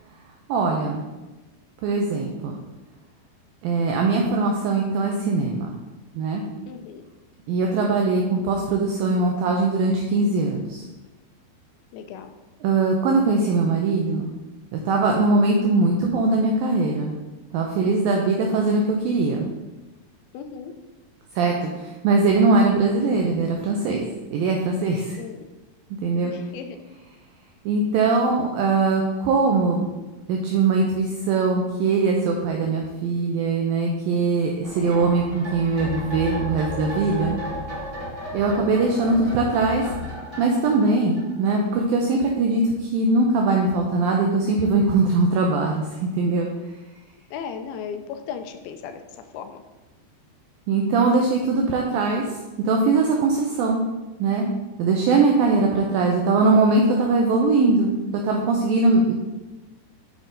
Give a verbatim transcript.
Olha, por exemplo, eh, a minha formação então é cinema, né? Uhum. E eu trabalhei com pós-produção e montagem durante quinze anos. Legal. Hã, quando eu conheci meu marido, eu estava num momento muito bom da minha carreira. Estava feliz da vida fazendo o que eu queria, Uhum. certo? Mas ele não era brasileiro, ele era francês. Ele é francês, Hum. entendeu? Então, hã, como eu tinha uma intuição que ele ia ser o pai da minha filha, né, que seria o homem com quem eu ia viver o resto da vida, eu acabei deixando tudo para trás, mas também, né, porque eu sempre acredito que nunca vai me faltar nada e que eu sempre vou encontrar um trabalho, você entendeu? É, não, é importante pensar dessa forma. Então eu deixei tudo para trás, então eu fiz essa concessão, né? Eu deixei a minha carreira para trás, eu estava num momento que eu estava evoluindo, eu estava conseguindo